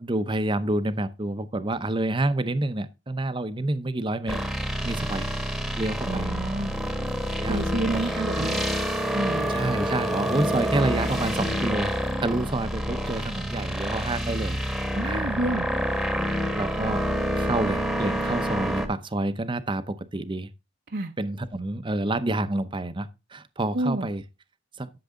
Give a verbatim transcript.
ดู พยายามดูใน Map ดู ปรากฏว่า อ่า เลยห้างไปนิดหนึ่งเนี่ย ข้างหน้าเราอีกนิดหนึ่งไม่กี่ร้อยเมตร มีซอย เลี้ยวเข้ามา ใช่ ชื่อไม่เอ่ย อืม ใช่ ๆ อ๋อ อุ๊ย ซอยแค่ระยะประมาณ สอง กิโล ทะลุซอยไปปุ๊บเจอถนนใหญ่ เลี้ยวเข้าห้างได้เลย อา เยี่ยม เราก็เข้าเลย เลนเข้าซอย ปากซอยก็หน้าตาปกติดี ค่ะ เป็นถนน เอ่อ ลาดยางลงไปอะเนาะ พอเข้าไปอืม สัก